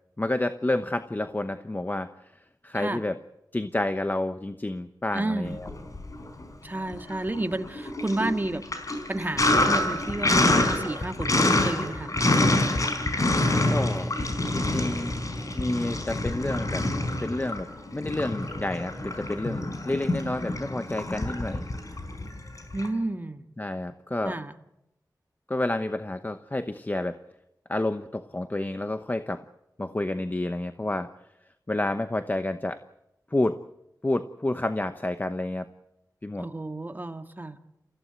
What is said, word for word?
มันก็จะเริ่มคัดทีละคนนะ พี่หมวกว่า ใครค่ที่ะ แบบจริงใจกับเราจริง ๆ บ้าอง า อะไรอย่างเงี้ยครับ ใช่ ๆ แล้วอย่างงี้มัน คุณบ้านมีแบบปัญหา ที่ว่า สี่ห้า คน เคยมีปัญหาไหม? ก็ จริง ๆ มี แต่เป็นเรื่องแบบ เป็นเรื่องแบบ ไม่ได้เรื่องใหญ่นะครับ คือจะเป็นเรื่องเล็ก ๆ น้อย ๆ แบบไม่พอใจกันนิดหน่อย อืม ใช่ครับ ก็ ค่ะ ก็เวลามีปัญหาก็ให้ไปเคลียร์แบบอารมณ์ตกของตัวเอง แล้วก็ค่อยกลับมาคุยกันดี ๆ อะไรเงี้ย เพราะว่าเวลาไม่พอใจกันจะพูด พูด พูดคำหยาบใส่กัน อะไรเงี้ยครับ พี่หมโอวก ้โฮ เออ ค่ะ